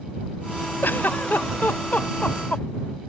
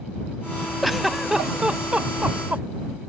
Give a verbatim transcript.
(no speech)